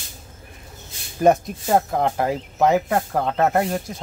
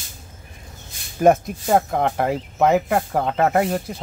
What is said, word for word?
প্লাস্টিকটা কাটাই পাইপটা কাটাটাই হচ্ছে